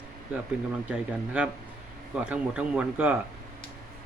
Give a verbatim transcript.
เพื่อเป็นกำลังใจกันนะครับก็ทั้งหมดทั้งมวลก็